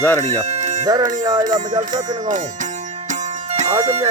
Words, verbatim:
ज़रनिया ज़रनिया इला मजलसा कनगाओ आदम